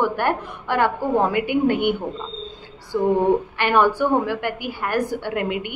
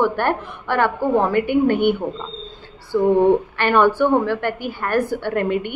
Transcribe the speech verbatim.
होता है और आपको वॉमिटिंग नहीं होगा। So and also homeopathy has remedy